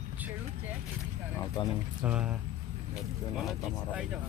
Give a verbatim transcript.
ખેડૂત છે ખેતી કરે આવતા નહીં તમારા